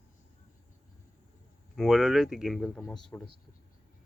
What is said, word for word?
mobile হলেই তো game খেলতাম হটস্পট